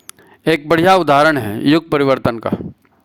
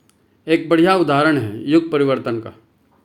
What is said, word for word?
एक बढ़िया उदाहरण है युग परिवर्तन का।